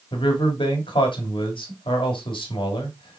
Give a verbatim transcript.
The riverbank cottonwoods are also smaller,